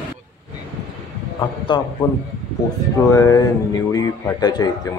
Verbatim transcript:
आत्ता आपण पोचलोय निवळी फाट्याच्या इथे.